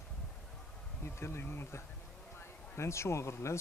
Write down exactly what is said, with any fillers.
ಇದೆಲ್ಲ ಹಿಂಗೆ ಮತ್ತೆ ಲೆನ್ಸ್ ಶೂ ಹಾಕೋರು ಲೆನ್ಸ್